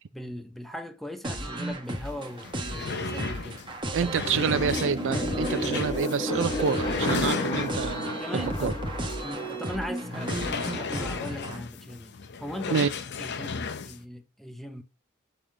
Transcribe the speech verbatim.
بال... بالحاجة كويسة هتشغلك بالهوا وبالرسائل وكده. انت بتشغلها بايه يا سيد بقى؟ انت بتشغلها بايه بس غير الكوره عشان انا عارف ان انت بتحب كمان. الكوره. م- طب أنا عايز أسألك سؤال، أقول لك أنا بتشغل. هو أنت ماشي. بتروح الجيم